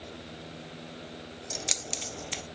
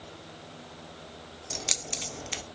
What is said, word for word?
(no speech)